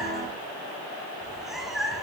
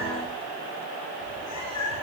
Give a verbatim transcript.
(no speech)